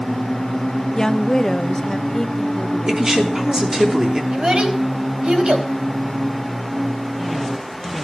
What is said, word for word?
Young widows have equal... If you should positively... You ready? Here we go.